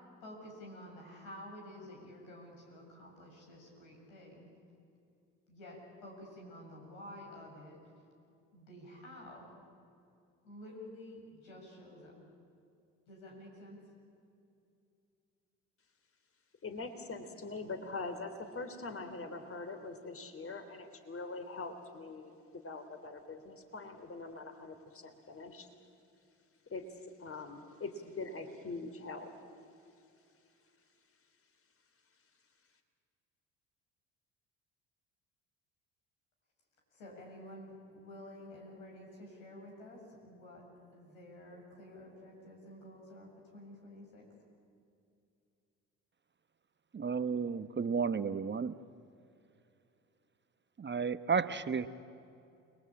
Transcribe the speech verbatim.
focusing on the how it is that you're going to accomplish this great thing, yet focusing on the why of it, the how literally just shows up. Does that make sense? It makes sense to me because that's the first time I had ever heard it was this year, and it's really helped me develop a better business plan, even though I'm not one hundred percent finished. It's um, it's been a huge help. So anyone willing and ready to share with us what their clear objectives and goals are for twenty twenty-six? Well, good morning, everyone. I actually